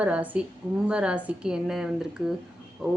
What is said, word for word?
ராசி கும்ப ராசிக்கு என்ன வந்திருக்கு?